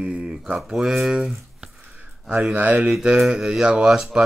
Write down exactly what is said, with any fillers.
Capoe, hay una élite de Iago Aspas.